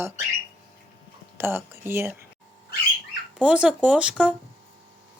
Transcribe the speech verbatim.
Так, так, є. Поза кошка.